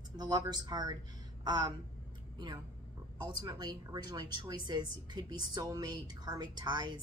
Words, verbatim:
The Lovers card, um, you know, ultimately, originally choices, could be soulmate, karmic ties,